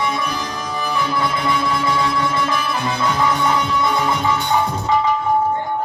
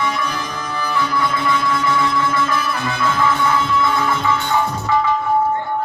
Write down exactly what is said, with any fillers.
(no speech)